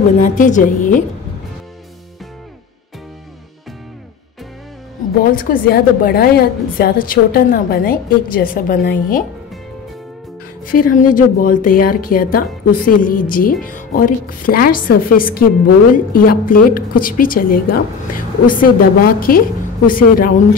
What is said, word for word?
बनाते जाइए। बॉल्स को ज़्यादा बड़ा या ज़्यादा छोटा ना बनाए, एक जैसा बनाइए। फिर हमने जो बॉल तैयार किया था उसे लीजिए और एक फ्लैट सरफेस की बॉल या प्लेट कुछ भी चलेगा, उसे दबा के उसे राउंड